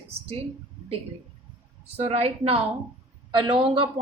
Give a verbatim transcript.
sixty degree. So right now along a